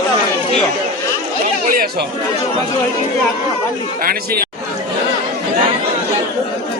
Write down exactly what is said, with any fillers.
ପଳେଇ ଆସ